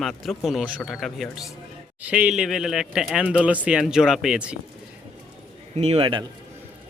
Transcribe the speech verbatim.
মাত্র পনেরোশো টাকা ভিউয়ার্স। সেই লেভেলের একটা অ্যান্ডালুসিয়ান জোড়া পেয়েছি, নিউ অ্যাডাল।